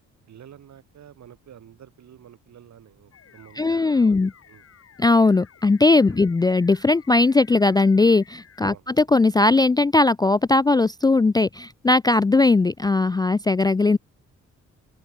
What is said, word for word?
పిల్లలన్నాక మన పి అందరి పిల్లలు మన పిల్లల్లానే ఒక కుటుంబంలో హ్మ్. ఉన్నవాళ్ళు. హ్మ్. అవును. అంటే ఇద్ డిఫరెంట్ మైండ్ సెట్‌లు గదండీ! అవును. కాకపోతే కొన్ని సార్లేంటంటే అలా కోపతాపాలొస్తూ ఉంటాయి. నాకర్థమైంది. ఆహా! సెగ రగిలింది